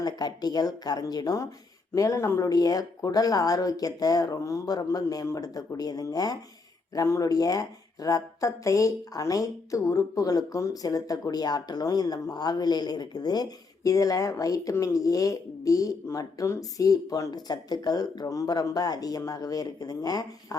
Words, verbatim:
அந்த கட்டிகள் கரைஞ்சிடும். மேலும் நம்மளுடைய குடல் ஆரோக்கியத்தை ரொம்ப ரொம்ப மேம்படுத்தக்கூடியதுங்க. நம்மளுடைய இரத்தத்தை அனைத்து உறுப்புகளுக்கும் செலுத்தக்கூடிய ஆற்றலும் இந்த மாவிலையில் இருக்குது. இதில் வைட்டமின் ஏ, பி மற்றும் சி போன்ற சத்துக்கள் ரொம்ப ரொம்ப அதிகமாகவே இருக்குதுங்க.